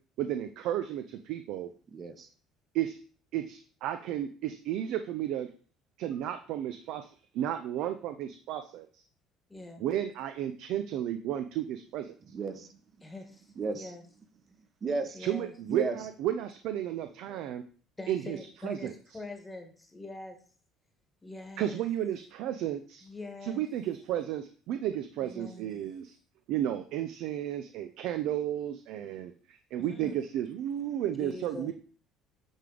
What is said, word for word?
But then encouragement to people. Yes. It's it's I can it's easier for me to to not from his process, not run from his process. Yeah. When I intentionally run to his presence. Yes. Yes. Yes. Yes. Yes. Yes. Much, we're, yes. Not, we're not spending enough time That's in his it, presence. In his presence. Yes. Yes. Because when you're in his presence, yes. so we think his presence, we think his presence yes. is, you know, incense and candles, and and we think it's this, ooh, and there's certain